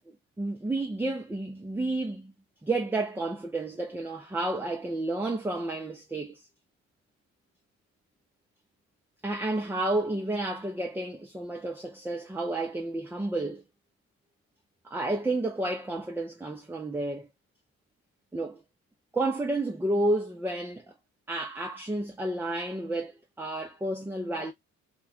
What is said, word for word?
we give we get that confidence that you know how I can learn from my mistakes, a- and how even after getting so much of success how I can be humble. I think the quiet confidence comes from there. You know, confidence grows when a- actions align with our personal values.